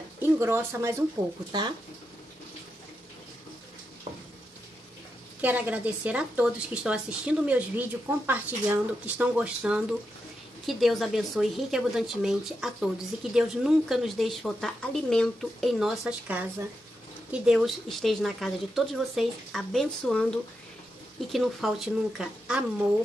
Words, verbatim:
Engrossa mais um pouco, tá? Quero agradecer a todos que estão assistindo meus vídeos, compartilhando, que estão gostando. Que Deus abençoe rica e abundantemente a todos. E que Deus nunca nos deixe faltar alimento em nossas casas. Que Deus esteja na casa de todos vocês, abençoando. E que não falte nunca amor,